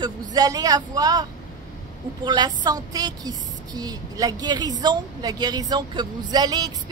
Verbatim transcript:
que vous allez avoir, ou pour la santé, qui, qui, la guérison, la guérison que vous allez expérimenter.